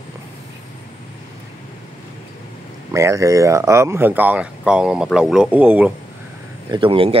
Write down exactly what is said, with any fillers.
Mẹ thì ốm hơn con nè, con mập lù luôn, ú u luôn. Nói chung những cái